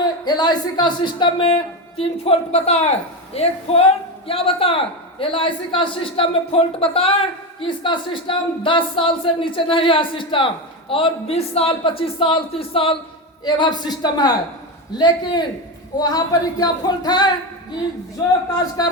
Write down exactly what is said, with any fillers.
L I सी का system में तीन फॉल्ट बताए, एक फॉल्ट क्या बताए, एल आई सी का सिस्टम में फॉल्ट बताए कि इसका सिस्टम दस साल से नीचे नहीं है सिस्टम, और बीस साल पच्चीस साल तीस साल एवं सिस्टम है। लेकिन वहाँ पर क्या फॉल्ट है कि जो काज कर